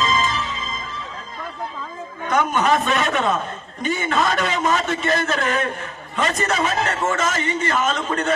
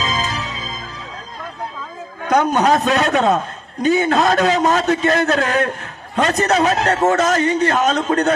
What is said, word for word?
ತಮ್ಮ ಸಹೋದರ, ನೀ ನಾಡುವ ಮಾತು ಕೇಳಿದರೆ ಹಸಿದ ಹೊಟ್ಟೆ ಕೂಡ ಹಿಂಗಿ ಹಾಲು ಕುಡಿದ